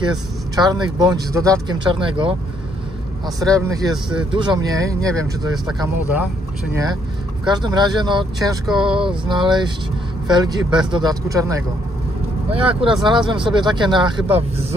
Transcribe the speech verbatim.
jest czarnych bądź z dodatkiem czarnego, a srebrnych jest dużo mniej. Nie wiem, czy to jest taka moda, czy nie. W każdym razie no, ciężko znaleźć felgi bez dodatku czarnego. No ja akurat znalazłem sobie takie na chyba wzór